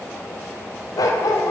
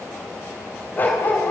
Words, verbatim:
(no speech)